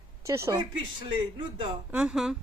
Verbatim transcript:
Чи що? Ви пішли, ну да. Ага.